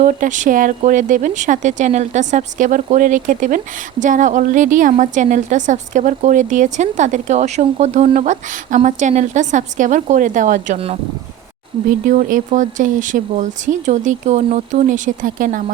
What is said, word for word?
ভিডিওটা শেয়ার করে দেবেন, সাথে চ্যানেলটা সাবস্ক্রাইবার করে রেখে দেবেন। যারা অলরেডি আমার চ্যানেলটা সাবস্ক্রাইবার করে দিয়েছেন তাদেরকে অসংখ্য ধন্যবাদ আমার চ্যানেলটা সাবস্ক্রাইবার করে দেওয়ার জন্য। ভিডিওর এ পর্যায়ে এসে বলছি, যদি কেউ নতুন এসে থাকেন আমার